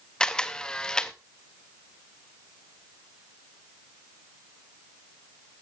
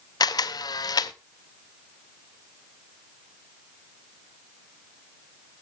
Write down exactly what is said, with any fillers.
(no speech)